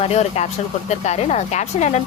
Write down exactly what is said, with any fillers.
மாதிரி ஒரு கேப்ஷன் கொடுத்துருக்காரு. நான் கேப்ஷன் என்னன்னு